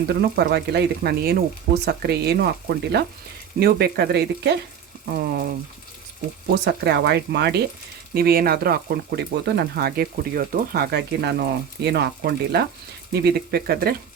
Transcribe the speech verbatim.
ಅಂದ್ರೂ ಪರವಾಗಿಲ್ಲ. ಇದಕ್ಕೆ ನಾನು ಏನು ಉಪ್ಪು ಸಕ್ಕರೆ ಏನೂ ಹಾಕ್ಕೊಂಡಿಲ್ಲ. ನೀವು ಬೇಕಾದರೆ ಇದಕ್ಕೆ ಉಪ್ಪು ಸಕ್ಕರೆ ಅವಾಯ್ಡ್ ಮಾಡಿ ನೀವೇನಾದರೂ ಹಾಕ್ಕೊಂಡು ಕುಡಿಬೋದು. ನಾನು ಹಾಗೆ ಕುಡಿಯೋದು, ಹಾಗಾಗಿ ನಾನು ಏನೂ ಹಾಕ್ಕೊಂಡಿಲ್ಲ. ನೀವು ಇದಕ್ಕೆ ಬೇಕಾದರೆ